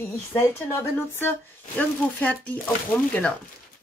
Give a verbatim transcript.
die ich seltener benutze. Irgendwo fährt die auch rum, genau.